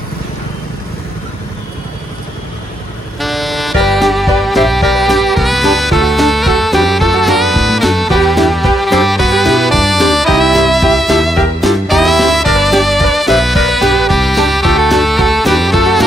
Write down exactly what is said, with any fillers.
(no speech)